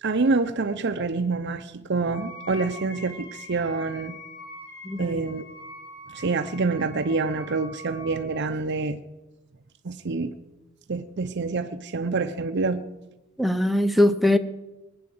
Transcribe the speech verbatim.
A mí me gusta mucho el realismo mágico o la ciencia ficción. eh, sí, así que me encantaría una producción bien grande, así, de, de ciencia ficción, por ejemplo. Ay, súper.